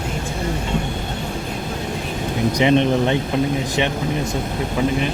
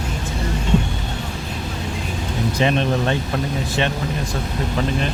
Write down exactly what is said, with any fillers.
எங்கள் சேனலை லைக் பண்ணுங்கள், ஷேர் பண்ணுங்கள், சப்ஸ்கிரைப் பண்ணுங்கள்.